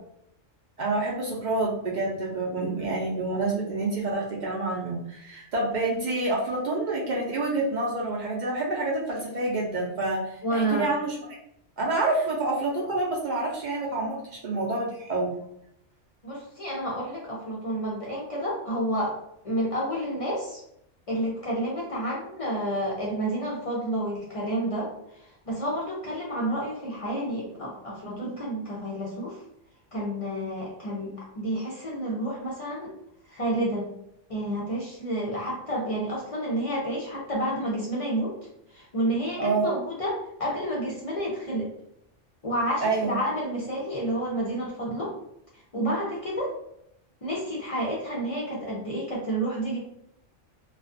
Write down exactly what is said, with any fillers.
انا بحب سقراط بجد، ب- يعني بمناسبة ان انتي فتحتي كلام عنه. طب انتي افلاطون كانت ايه وجهة نظره والحاجات دي؟ انا بحب الحاجات الفلسفية جدا، فاحكي لي وانا عنه شوية. انا اعرف في افلاطون طبعا، بس ما اعرفش يعني، ما تعمقتش في الموضوع بتاعه قوي. بصي انا هقولك افلاطون مبدئيا كده هو من اول الناس اللي اتكلمت عن آه، المدينة الفاضلة والكلام ده. بس هو برضو اتكلم عن رأيه في الحياة. يعني أف- أفلاطون كان كفيلسوف كان آه، كان بيحس ان الروح مثلا خالدة. يعني هتعيش ل- حتى يعني اصلا ان هي هتعيش حتى بعد ما جسمنا يموت، وان هي كانت اه. موجودة قبل ما جسمنا يتخلق، وعاشت في ايوه. العالم المثالي اللي هو المدينة الفاضلة. وبعد كده نسيت حقيقتها ان هي كانت قد ايه كانت الروح دي